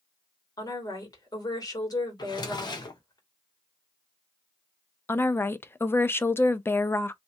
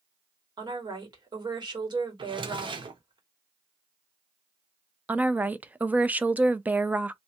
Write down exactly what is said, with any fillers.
On our right, over a shoulder of bare rock. On our right, over a shoulder of bare rock,